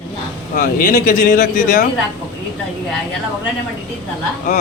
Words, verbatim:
ಏನಕ್ಕೆ ಕೆಜಿ ನೀರು ಹಾಕ್ತಿದ್ಯಾ? ಎಲ್ಲ ಒಗ್ಗರಣೆ ಮಾಡಿ ಇಟ್ಟಿದ್ನಲ್ಲ